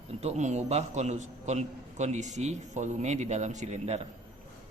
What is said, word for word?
untuk mengubah kondisi volume di dalam silinder.